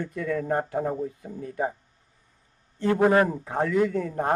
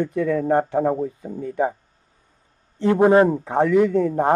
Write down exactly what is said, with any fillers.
일 절에 나타나고 있습니다. 이분은 갈릴리 나